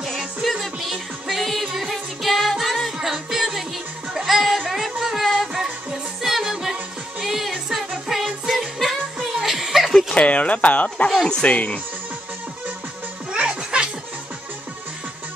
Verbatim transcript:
Dance to the beat, wave your hands together, come feel the heat forever and forever. The cinnamon is time for prancing. We care about dancing.